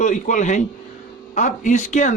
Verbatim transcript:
तो इक्वल हैं। अब इसके